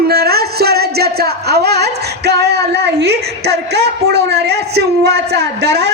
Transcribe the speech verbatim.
स्वराज्याचा आवाज, काळालाही थरकाप उडवणाऱ्या सिंहाचा दरारा